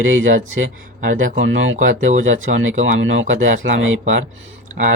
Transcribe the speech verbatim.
বেড়েই যাচ্ছে। আর দেখো নৌকাতেও যাচ্ছে অনেকেও, আমি নৌকাতে আসলাম এই পার। আর